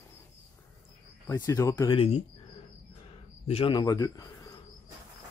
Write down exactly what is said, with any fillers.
On va essayer de repérer les nids. Déjà on en voit deux.